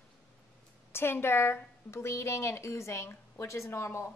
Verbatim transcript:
tender, bleeding and oozing, which is normal.